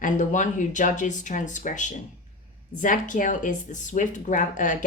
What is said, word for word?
and the one who judges transgression. Zadkiel is the swift gra- uh,